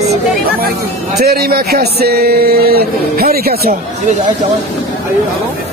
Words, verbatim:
Terima kasih. Hari kasih.